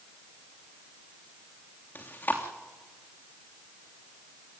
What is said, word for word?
(no speech)